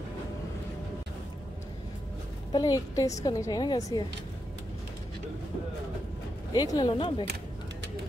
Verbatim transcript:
पहले एक टेस्ट करनी चाहिए ना कैसी है, एक ले लो ना अबे।